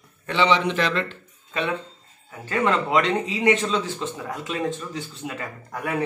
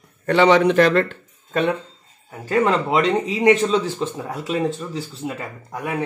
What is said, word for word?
ఎలా మారింది tablet colour అంటే మన బాడీని ఈ నేచర్లో తీసుకొస్తున్నారు, ఆల్కలైన్ నేచర్లో తీసుకొస్తుంది ఆ ట్యాబ్లెట్. అలానే